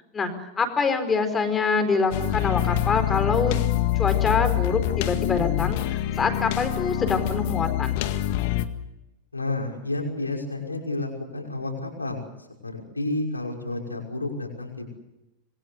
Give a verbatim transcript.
Nah, apa yang biasanya dilakukan awak kapal kalau cuaca buruk tiba-tiba datang saat kapal itu sedang penuh muatan? Nah, yang biasanya dilakukan awak kapal, seperti kalau cuaca buruk datang jadi